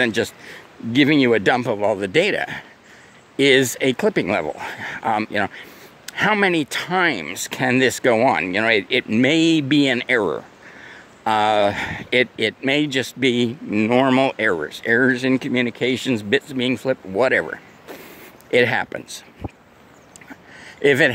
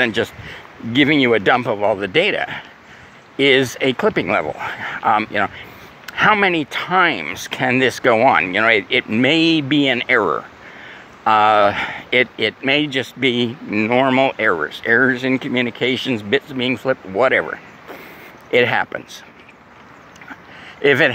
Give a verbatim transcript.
and just giving you a dump of all the data is a clipping level. Um, you know, how many times can this go on? You know, it, it may be an error. Uh, it, it may just be normal errors, errors in communications, bits being flipped, whatever. It happens. If it